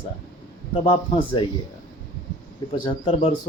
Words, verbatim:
तब आप फंस जाइएगा कि पचहत्तर वर्षों